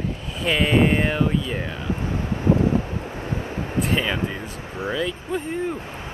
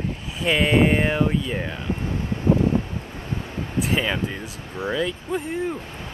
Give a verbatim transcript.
Hell yeah. Damn, dude, this is great. Woohoo!